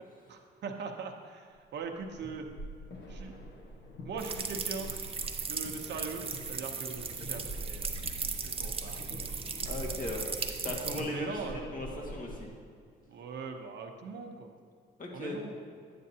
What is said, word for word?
Ouais, écoute, euh, je suis... moi je suis quelqu'un de, de sérieux, c'est-à-dire que je suis très apprécié. Ah, ok, euh, t'as toujours les mêmes dans la station aussi. Ouais, bah avec tout le monde quoi. Ok.